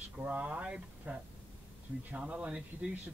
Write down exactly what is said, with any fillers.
subscribe to my channel, and if you do subscribe